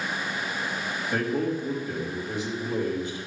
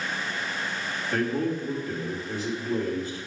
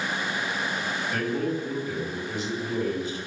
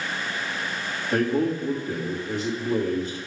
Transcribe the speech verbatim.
They both looked at it as it blazed